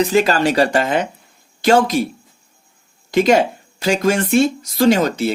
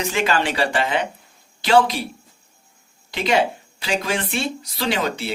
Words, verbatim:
इसलिए काम नहीं करता है क्योंकि ठीक है फ्रीक्वेंसी शून्य होती है।